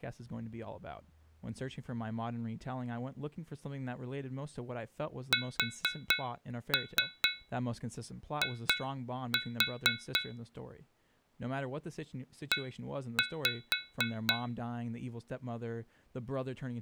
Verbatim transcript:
podcast is going to be all about. When searching for my modern retelling, I went looking for something that related most to what I felt was the most consistent plot in our fairy tale. That most consistent plot was the strong bond between the brother and sister in the story. No matter what the situ- situation was in the story, from their mom dying, the evil stepmother, the brother turning